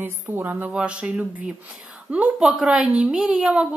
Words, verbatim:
стороны вашей любви. Ну, по крайней мере, я могу